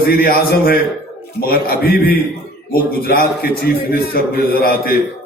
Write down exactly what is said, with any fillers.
वज़ीर आज़म है, मगर अभी भी वो गुजरात के चीफ मिनिस्टर नजर आते।